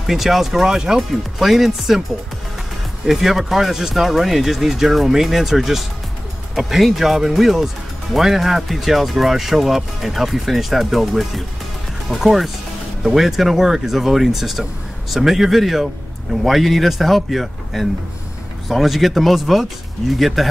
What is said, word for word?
Pinchales Garage help you, plain and simple. If you have a car that's just not running and just needs general maintenance or just a paint job and wheels, why not have Pinchales Garage show up and help you finish that build with you? Of course, the way it's going to work is a voting system. Submit your video and why you need us to help you, and as long as you get the most votes, you get the help.